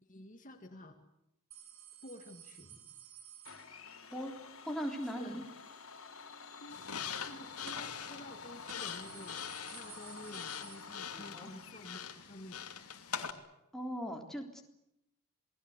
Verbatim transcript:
一下给它拖上去。拖拖上去哪里？拖到公司的那个辣椒面、青菜、青黄蒜上面。哦，就